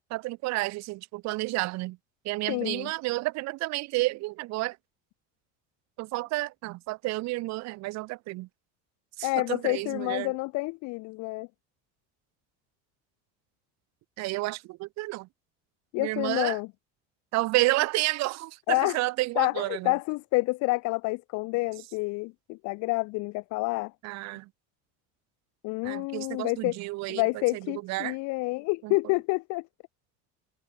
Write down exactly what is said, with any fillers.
tá tendo coragem, assim, tipo, planejado, né? E a minha Sim. prima, minha outra prima também teve, agora. Só falta. Não, falta eu, minha irmã, é, mais outra prima. É, Faltam você e três sua irmã ainda mulheres. não tem filhos, né? É, eu acho que não vou ter, não. E a Minha sua irmã, irmã? talvez ela tenha agora. Ah, Ela tem um tá, agora, né? tá suspeita. Será que ela tá escondendo que, que tá grávida e não quer falar? Ah, ah, porque esse Hum, vai negócio do ser, D I U aí vai pode ser sair do lugar. titia, hein? Concordo.